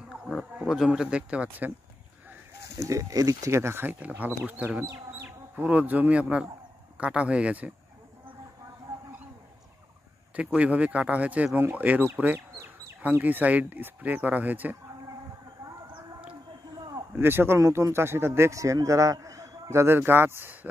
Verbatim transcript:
আপনারা পুরো জমিটা দেখতে পাচ্ছেন, এই যে এদিক থেকে দেখাই তাহলে ভালো বুঝতে পারবেন। পুরো জমি আপনার কাটা হয়ে গেছে, ঠিক ওইভাবে কাটা হয়েছে এবং এর উপরে ফাঙ্গিসাইড স্প্রে করা হয়েছে। যে সকল নতুন চাষিরা দেখছেন, যারা যাদের গাছ